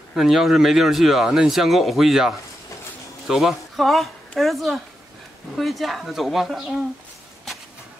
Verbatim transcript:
那你要是没地方去啊，那你先跟我回家，走吧。好，儿子，回家。那走吧。嗯。